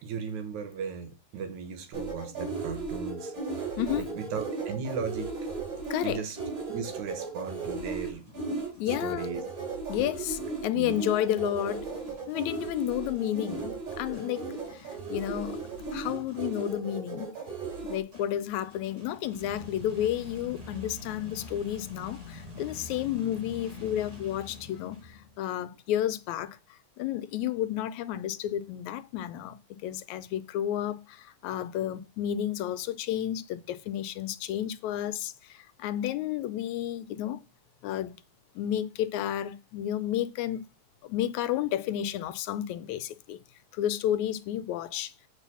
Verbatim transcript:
You remember when when we used to watch that cartoons, like Mm-hmm. without any logic, we Correct. just used to respond to their Yeah. stories. Yes. And we enjoyed a lot. And we didn't even know the meaning. And like, you know, how would we know the meaning? Like what is happening? Not exactly. The way you understand the stories now is the same movie if you would have watched, you know, uh, years back, then you would not have understood it in that manner because as we grow up, uh, the meanings also change, the definitions change for us, and then we, you know, uh, make it our, you know, make an make our own definition of something basically through the stories we watch.